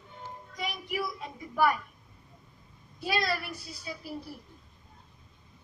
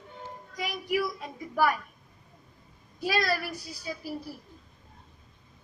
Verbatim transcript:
Thank you and goodbye. Dear loving sister Pinky,